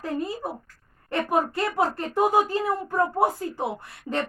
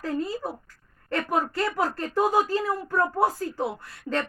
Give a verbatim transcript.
tenido. ¿Por qué? Porque todo tiene un propósito. De